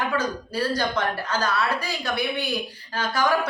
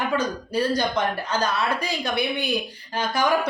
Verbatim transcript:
కనపడదు నిజం చెప్పాలంటే. అది ఆడితే ఇంకా అవేమి కవరప్